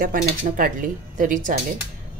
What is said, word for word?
त्या पाण्यातनं काढली तरी चालेल,